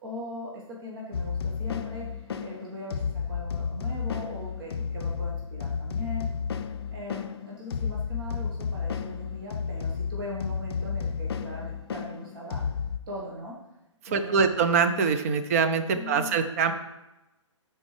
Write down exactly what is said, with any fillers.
O esta tienda que me gusta siempre, eh, pues voy a ver si saco algo nuevo o que, que me pueda inspirar también. Eh, entonces sí, más que nada lo uso para eso hoy en día, pero sí tuve un momento en el que claramente también usaba todo, ¿no? Fue tu Eh, detonante definitivamente para hacer cambio.